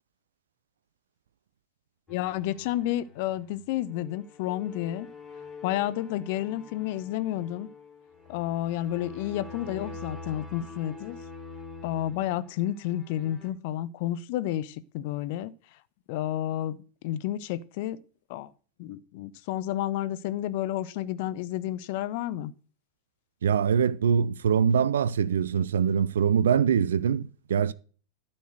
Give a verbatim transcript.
Ya geçen bir e, dizi izledim From diye. Bayağıdır da gerilim filmi izlemiyordum. Aa, yani böyle iyi yapım da yok zaten uzun süredir. Aa, bayağı tiril tiril gerildim falan. Konusu da değişikti böyle. Aa, ilgimi çekti. Aa, son zamanlarda senin de böyle hoşuna giden izlediğin bir şeyler var mı? Ya evet, bu From'dan bahsediyorsun sanırım. From'u ben de izledim. Ger